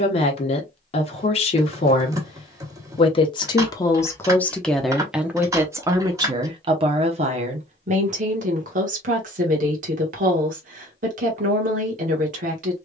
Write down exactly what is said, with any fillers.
A magnet of horseshoe form with its two poles close together and with its armature, a bar of iron, maintained in close proximity to the poles but kept normally in a retracted